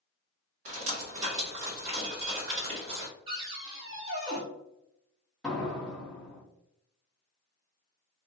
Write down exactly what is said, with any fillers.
(no speech)